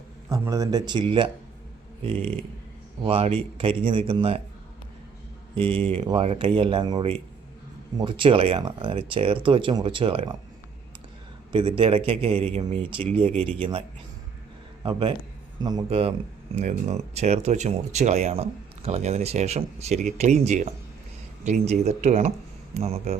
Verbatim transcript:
നമ്മളിതിൻ്റെ ചില്ല ഈ വാടി കരിഞ്ഞു നിൽക്കുന്ന ഈ വാഴക്കൈയെല്ലാം കൂടി മുറിച്ച് കളയാണ്, അതിന് ചേർത്ത് വെച്ച് മുറിച്ച് കളയണം. അപ്പോൾ ഇതിൻ്റെ ഇടയ്ക്കൊക്കെ ആയിരിക്കും ഈ ചില്ലിയൊക്കെ ഇരിക്കുന്നത്. അപ്പോൾ നമുക്ക് ഒന്ന് ചേർത്ത് വെച്ച് മുറിച്ച് കളയാണ്. കളഞ്ഞതിന് ശേഷം ശരിക്കും ക്ലീൻ ചെയ്യണം. ക്ലീൻ ചെയ്തിട്ട് വേണം നമുക്ക്